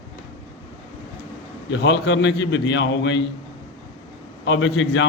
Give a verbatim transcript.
ये हल करने की विधियाँ हो गई। अब एक एग्जाम